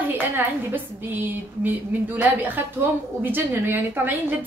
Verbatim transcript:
والله انا عندي بس من دولابي اخذتهم وبيجننوا، يعني طالعين